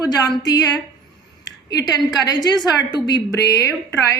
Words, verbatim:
को जानती है। It encourages her to be brave, try